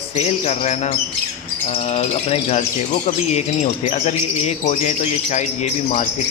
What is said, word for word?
Cell कर रहा है ना अपने घर से, वो कभी एक नहीं होते। अगर ये एक हो जाए तो ये शायद ये भी मार्केट